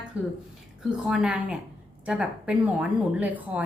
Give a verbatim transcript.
คือคือคอนางเนี่ยจะแบบเป็นหมอนหนุนเลยคอ